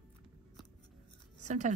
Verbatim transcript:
Sometimes